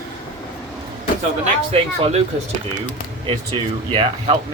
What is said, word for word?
So the next thing for Lucas to do is to, yeah, help me.